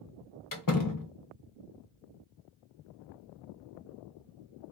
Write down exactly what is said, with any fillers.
(no speech)